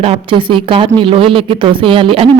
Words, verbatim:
drop చేసి కార్ని లోయలెక్కి తోసేయాలి అని